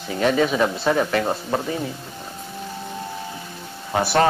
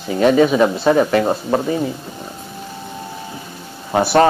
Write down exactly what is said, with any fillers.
sehingga dia sudah besar ya bengkok seperti ini. Fasa